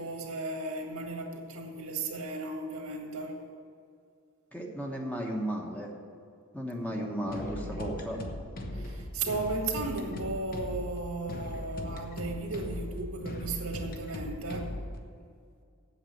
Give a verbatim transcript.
in maniera più tranquilla e serena, ovviamente. Che non è mai un male, non è mai un male questa cosa. Stavo pensando un po' a dei video di YouTube che ho visto recentemente